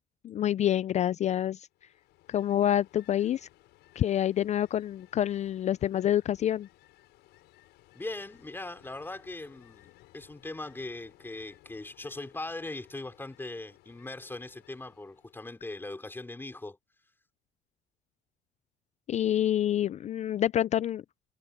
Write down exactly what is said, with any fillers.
Muy bien, gracias. ¿Cómo va tu país? ¿Qué hay de nuevo con, con los temas de educación? Bien, mirá, la verdad que mm, es un tema que, que- que yo soy padre y estoy bastante inmerso en ese tema por justamente la educación de mi hijo. Y mm, de pronto, n-